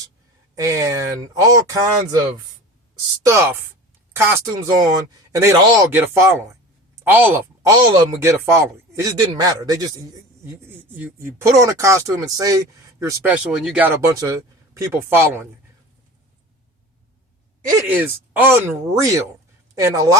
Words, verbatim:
and all kinds of stuff, costumes on, and they'd all get a following. All of them. All of them would get a following. It just didn't matter. They just, you, you, you put on a costume and say you're special, and you got a bunch of people following you. It is unreal. And a lot